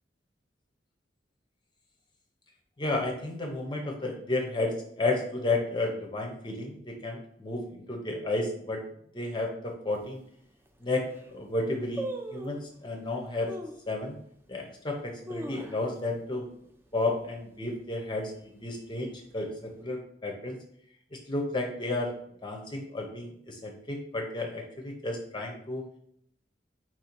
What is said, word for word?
Yeah, I think the movement of the, their heads adds to that uh, divine feeling. They can't move into their eyes, but they have the fourteen neck vertebrae. Humans uh, now have seven. The extra flexibility allows them to bob and weave their heads in these strange cir- circular patterns. It looks like they are dancing or being eccentric, but they are actually just trying to